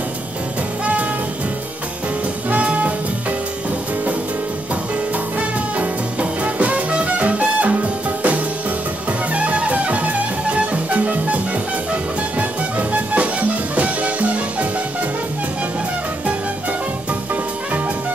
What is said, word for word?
(no speech)